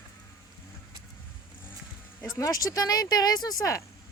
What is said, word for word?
С нощчета не е интересно са.